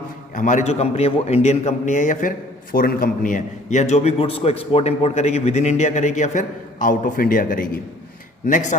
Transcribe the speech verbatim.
हमारी जो कंपनी है वो इंडियन कंपनी है या फिर फॉरेन कंपनी है, या जो भी गुड्स को एक्सपोर्ट इंपोर्ट करेगी विद इन इंडिया करेगी या फिर आउट ऑफ इंडिया करेगी। नेक्स्ट